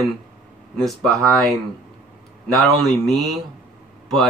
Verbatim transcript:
this behind not only me, but